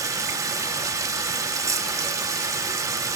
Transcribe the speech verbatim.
(no speech)